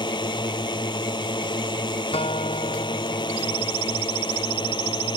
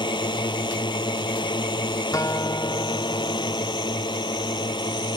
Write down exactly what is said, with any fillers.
(no speech)